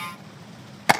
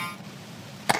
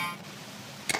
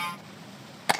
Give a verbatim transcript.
(no speech)